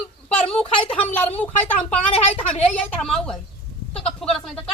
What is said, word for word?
प्रमुख है तो हम लरमुख है तो हम पाने है तो हम हे है तो हम आऊ है तो कब फुगरस नहीं तो